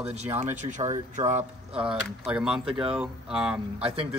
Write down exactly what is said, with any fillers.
the geometry chart drop uh, like a month ago. Um, I think this